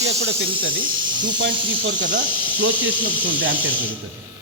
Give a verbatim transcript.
కూడా పెరుగుతుంది. Two point three four కదా, క్లోజ్ చేసినప్పుడు ట్వంటీ ఆంపియర్ పెరుగుతుంది.